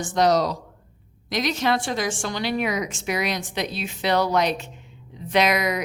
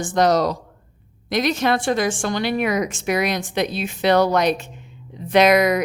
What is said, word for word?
as though maybe Cancer, there's someone in your experience that you feel like they're